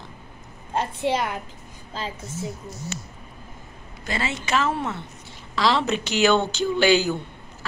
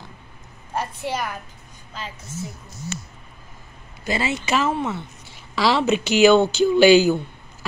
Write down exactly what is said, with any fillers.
Você abre. Vai, tô seguro. Peraí, calma. Abre que eu, que eu leio.